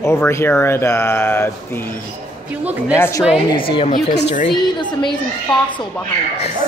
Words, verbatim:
Over here at uh, the if you look Natural this way, Museum of you History. You can see this amazing fossil behind us.